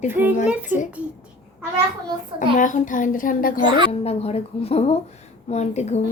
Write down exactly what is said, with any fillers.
আমরা এখন ঠান্ডা ঠান্ডা ঘরে ঠান্ডা ঘরে ঘুমাবো। মন্টি ঘুম